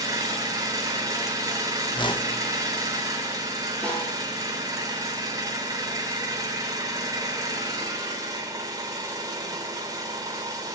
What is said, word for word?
(no speech)